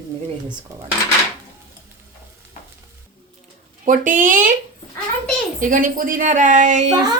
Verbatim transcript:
మీద వేసేసుకోవాలి. పొట్టి ఇక నీ పుదీనా రైస్.